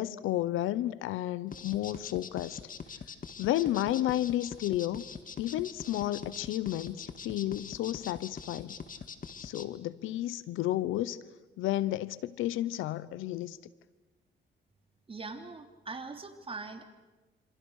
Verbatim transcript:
less overwhelmed and more focused. When my mind is clear, even small achievements feel so satisfying. So the peace grows when the expectations are realistic. Yeah, I also find